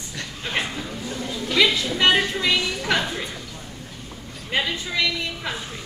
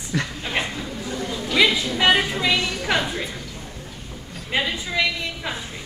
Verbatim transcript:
Okay. Which Mediterranean country? Mediterranean country.